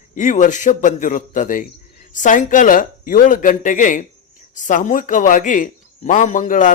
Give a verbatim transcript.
ಈ ವರ್ಷ ಬಂದಿರುತ್ತದೆ. ಸಾಯಂಕಾಲ ಏಳು ಗಂಟೆಗೆ ಸಾಮೂಹಿಕವಾಗಿ ಮಹಾಮಂಗಳ